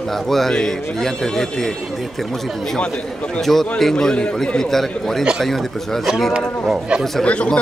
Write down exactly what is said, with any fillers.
La boda de brillantes de, este, de esta hermosa institución. Yo tengo en el Colegio Militar cuarenta años de personal civil, entonces reconozco